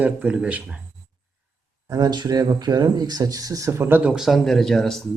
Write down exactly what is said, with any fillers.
dört bölü beş mi? Hemen şuraya bakıyorum. X açısı sıfır ile doksan derece arasında.